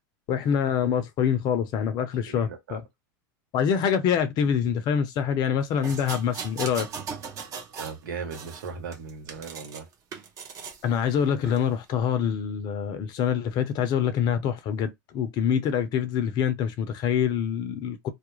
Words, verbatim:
واحنا مقصرين خالص، احنا في اخر الشهر. آه. وعايزين حاجه فيها اكتيفيتيز، انت فاهم، الساحل يعني مثلا دهب مثلا، ايه رايك؟ طب جامد، نفسي اروح دهب من زمان والله. انا عايز اقول لك اللي انا رحتها ال- السنه اللي فاتت، عايز اقول لك انها تحفه بجد، وكميه الاكتيفيتيز اللي فيها انت مش متخيل